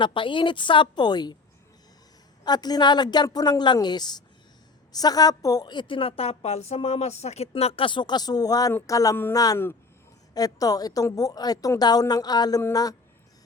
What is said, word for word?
napainit sa apoy at linalagyan po ng langis, saka po itinatapal sa mga masakit na kasukasuhan, kalamnan. Ito, itong, itong dahon ng alum na